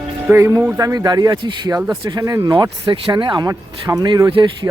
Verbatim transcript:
তো এই মুহূর্তে আমি দাঁড়িয়ে আছি শিয়ালদা স্টেশনের নর্থ সেকশানে। আমার সামনেই রয়েছে